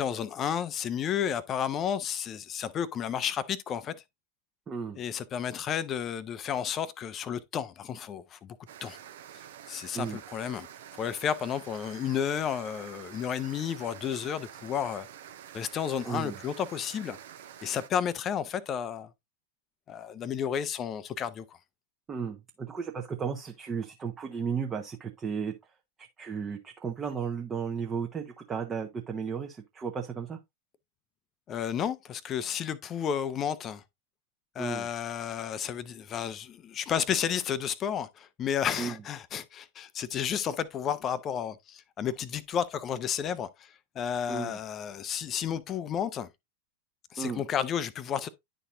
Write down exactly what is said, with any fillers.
en zone un, c'est mieux et apparemment, c'est c'est un peu comme la marche rapide, quoi, en fait Mmh. et ça te permettrait de de faire en sorte que sur le temps, par contre, faut faut beaucoup de temps. C'est ça un peu Mmh. le problème. Faudrait le faire pendant pour une heure, heu, une heure et demie, voire deux heures, de pouvoir, heu, rester en zone un le Mmh. plus longtemps possible et ça permettrait, en fait, à à d'améliorer son son cardio, quoi. Mmh. Bah, du coup, j'ai presque tendance si tu si ton pouls diminue, bah, c'est que tu tu tu tu te complains dans le dans le niveau où tu es, du coup, tu arrêtes d'a de t'améliorer, c'est tu vois pas ça comme ça? Heu, non, parce que si le pouls, heu, augmente, Mmh. heu, ça veut dire enfin, je je suis pas un spécialiste de sport, mais, heu, Mmh. c'était juste, en fait, pour voir par rapport à à mes petites victoires, tu vois, comment je les célèbre. Mmh. Heu, si si mon pouls augmente, c'est que Mmh. mon cardio, je vais plus pouvoir te